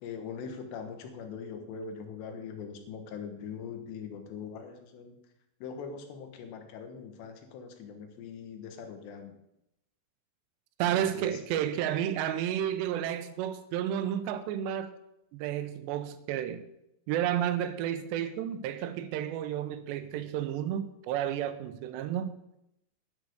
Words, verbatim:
Eh, uno disfrutaba mucho jugando videojuegos. Yo jugaba videojuegos como Call of Duty, God of War. Esos son los juegos como que marcaron mi infancia y con los que yo me fui desarrollando. Sabes que, Entonces, que, que a mí, a mí, digo, la Xbox, yo no, nunca fui más de Xbox que de, yo era más de PlayStation. De hecho, aquí tengo yo mi PlayStation uno todavía funcionando.